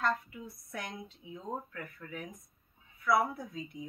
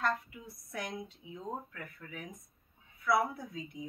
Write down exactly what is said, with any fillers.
have to send your preference from the video.